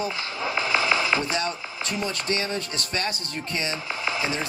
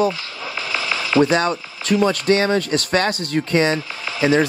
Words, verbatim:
without too much damage as fast as you can, and there's